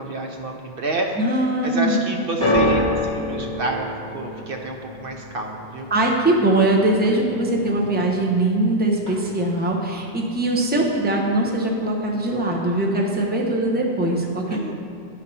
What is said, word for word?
viagem logo em breve, mas eu acho que você conseguiu me ajudar, eu fiquei até um pouco mais calmo, viu? Ai, que bom! Eu desejo que você tenha uma viagem linda, especial e que o seu cuidado não seja colocado de lado, viu? Eu quero saber tudo depois. Qualquer